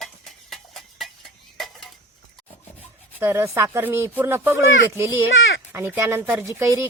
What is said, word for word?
तर साखर मी पूर्ण पगळून घेतलेली आहे आणि त्यानंतर जी कैरी